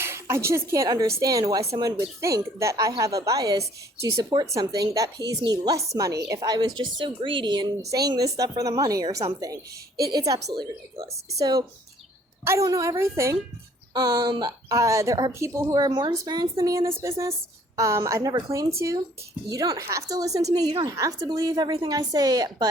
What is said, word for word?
I just can't understand why someone would think that I have a bias to support something that pays me less money if I was just so greedy and saying this stuff for the money or something. It, it's absolutely ridiculous. So I don't know everything. Um, uh, there are people who are more experienced than me in this business. Um, I've never claimed to. You don't have to listen to me. You don't have to believe everything I say, but